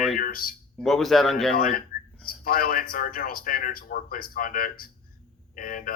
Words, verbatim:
behaviors. What was that on January? Violates our general standards of workplace conduct. And